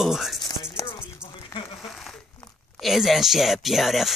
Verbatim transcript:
Isn't she beautiful?